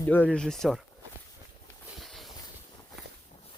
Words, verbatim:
Режиссер.